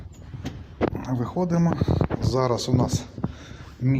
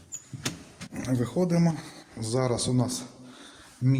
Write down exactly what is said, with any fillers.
Виходимо. Зараз у нас